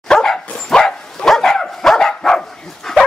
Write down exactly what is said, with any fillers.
(no speech)